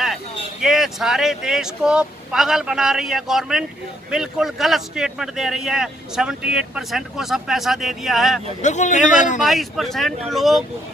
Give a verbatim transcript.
ये सारे देश को पागल बना रही है गवर्नमेंट, बिल्कुल गलत स्टेटमेंट दे रही है। अठहत्तर परसेंट को सब पैसा दे दिया है, केवल बाईस परसेंट लोग